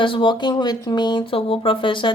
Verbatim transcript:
was working with me, so वो professor